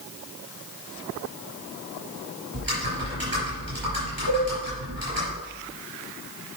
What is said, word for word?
(no speech)